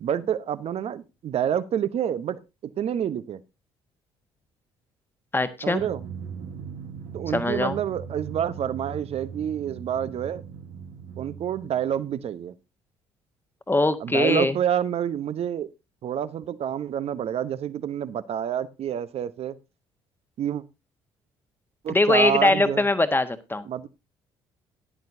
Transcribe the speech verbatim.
But अपनों ने ना डायलॉग तो लिखे बट इतने नहीं लिखे, अच्छा समझ रहे हो। तो उनकी मतलब इस बार फरमाइश है कि इस बार जो है उनको डायलॉग भी चाहिए। ओके डायलॉग तो यार मैं मुझे थोड़ा सा तो काम करना पड़ेगा, जैसे कि तुमने बताया कि ऐसे ऐसे कि तो देखो एक डायलॉग तो मैं बता सकता हूँ, मतलब